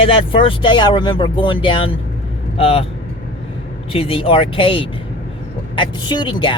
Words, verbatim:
That first day, I remember going down uh, to the arcade at the shooting gallery.